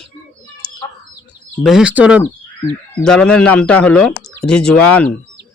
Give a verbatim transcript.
বেহেশতের দালালের নামটা হলো রিজওয়ান।